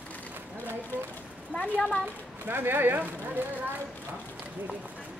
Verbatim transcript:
Ma'am, yeah, ma'am. Ma'am, yeah, yeah.